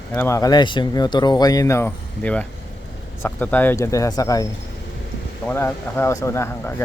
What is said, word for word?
Yan mga kales, yung tinuturo ko kanina, no? Di ba? Sakto tayo, dyan tayo sasakay. Ito ko na, ako sa unahan ka.